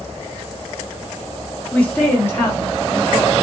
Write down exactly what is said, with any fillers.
We stay in town.